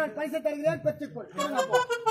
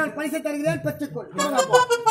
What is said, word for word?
பரிசை தருகிறேன், பெற்றுக்கொள்.